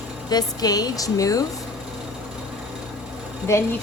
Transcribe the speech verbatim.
this gauge move, then you